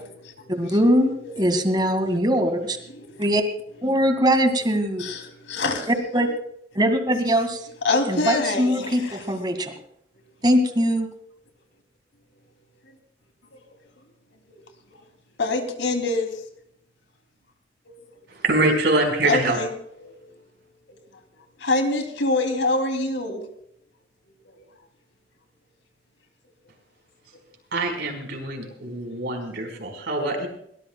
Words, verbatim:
The room is now yours. Create more gratitude. Everybody, and everybody else, okay. Invite some more people for Rachel. Thank you. Bye, Candace. And Rachel, I'm here okay. to help. Hi, Miss Joy. How are you? I am doing wonderful. How about you?